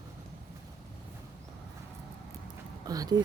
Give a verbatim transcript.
อ่านี่